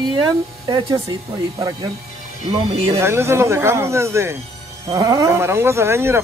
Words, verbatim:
bien hechecito ahí para que lo miren. Pues ahí les se los dejamos desde Camarón Guasaveño.